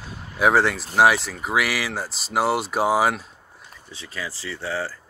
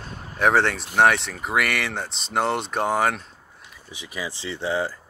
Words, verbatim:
Everything's nice and green. That snow's gone, because you can't see that.